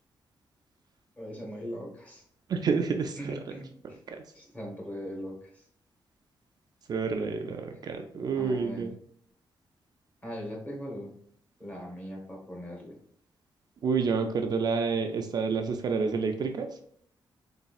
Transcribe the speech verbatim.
Parecen muy locas. Están locas. Están re locas. Son re locas. Uy, no. Ay. Ah, yo ya tengo la mía para ponerle. Uy, yo me acuerdo la de esta de las escaleras eléctricas.